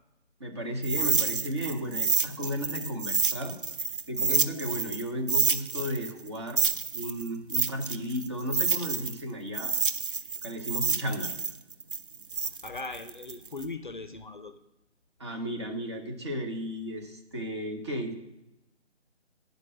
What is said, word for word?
Me parece bien, me parece bien. Bueno, ya que estás con ganas de conversar, te comento que bueno, yo vengo justo de jugar un, un partidito, no sé cómo le dicen allá, acá le decimos pichanga. Acá el, el fulbito le decimos nosotros. Ah, mira, mira, qué chévere. Y este, ¿qué?